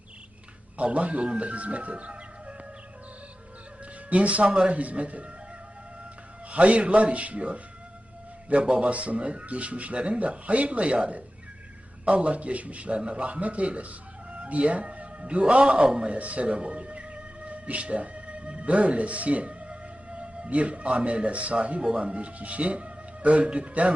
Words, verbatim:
Allah yolunda hizmet edin. İnsanlara hizmet edin. Hayırlar işliyor ve babasını, geçmişlerini de hayırla yad edin. Allah geçmişlerine rahmet eylesin diye dua almaya sebep oluyor. İşte böylesi bir amele sahip olan bir kişi öldükten